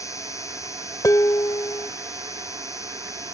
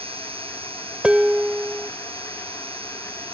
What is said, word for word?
(no speech)